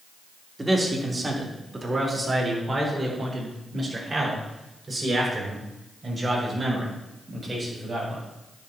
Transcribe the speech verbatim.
To this he consented, but the Royal Society wisely appointed Mister Halley to see after him and jog his memory, in case he forgot about it.